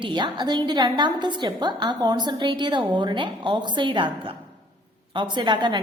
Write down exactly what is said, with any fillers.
ചെയ്യുക. അത് കഴിഞ്ഞിട്ട് രണ്ടാമത്തെ സ്റ്റെപ്പ് ആ കോൺസെൻട്രേറ്റ് ചെയ്ത ഓറിനെ ഓക്സൈഡ് ആക്കുക. ഓക്സൈഡ് ആക്കാൻ